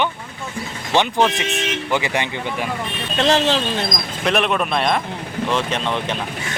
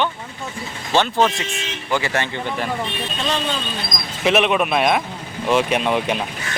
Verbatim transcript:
One four six okay thank you పెద్ద. పిల్లలు కూడా ఉన్నాయా? ఓకే అన్న ఓకే అన్న.